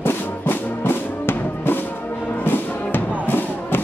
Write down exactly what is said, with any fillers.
(no speech)